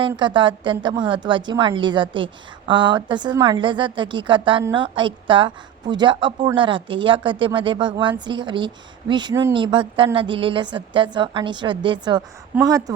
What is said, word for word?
कथा अत्यंत महत्त्वाची मानली जाते. तसंच मानलं जातं की कथा न ऐकता पूजा अपूर्ण राहते. या कथेमध्ये भगवान श्रीहरी विष्णूंनी भक्तांना दिलेलं सत्याचं आणि श्रद्धेचं महत्त्व